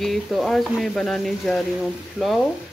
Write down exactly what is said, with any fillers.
तो आज मैं बनाने जा रही हूँ पुलाव।